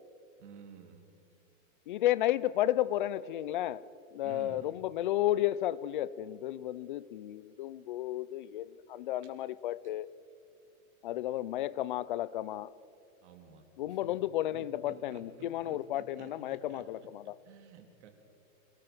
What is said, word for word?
ம். இதே நைட்டு படுக்க போறேன்னு வச்சுக்கங்களேன், இந்த ம். ரொம்ப மெலோடியஸா இருக்கும் இல்லையா? தென்றல் வந்து தீண்டும்போது என் அந்த அந்த மாரி பாட்டு. அதுக்கப்புறம் மயக்கமா கலக்கமா. ஆமா. ரொம்ப நொந்து போனேன்னா, இந்த பாட்டு தான் எனக்கு முக்கியமான ஒரு பாட்டு என்னன்னா, மயக்கமா கலக்கமா தான். க